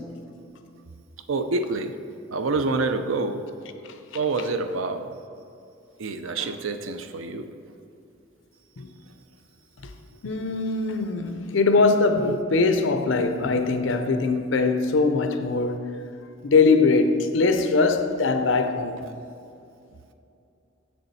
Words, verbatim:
Oh, Italy. I've always wanted to go. What was it about it that shifted things for you? Hmm. It was the pace of life. I think everything felt so much more deliberate, less rushed than back home.